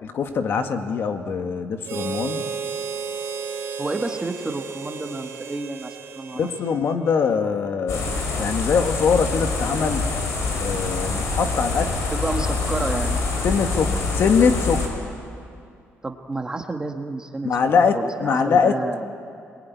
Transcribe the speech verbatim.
الكفتة بالعسل دي أو بدبس رمان. هو إيه بس دبس الرمان ده مبدئيًا عشان أنا ما دبس أعرفش؟ الرمان ده يعني زي عصارة كده بتتعمل آآ بتتحط على الأكل بتبقى مسكّرة يعني. سِنّة سُكّر، سِنّة سُكّر. طب ما العسل ده يا زميلي مش سِنّة سُكّر خالص، معلقة العسل معلقة ده